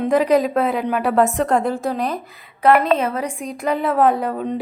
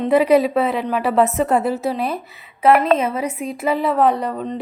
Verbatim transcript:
అందరికి వెళ్ళిపోయారనమాట బస్సు కదులుతూనే. కానీ ఎవరి సీట్లలో వాళ్ళు ఉండి